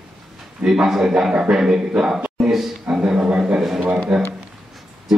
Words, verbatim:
Di masa jangka pendek itu optimis antara warga dengan warga